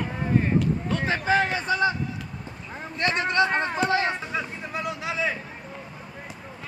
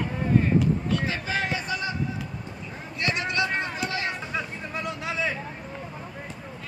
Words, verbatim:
¡No te pegues a la! ¡Quédate atrás! ¡Para el balón! ¡Quita el balón! ¡Dale!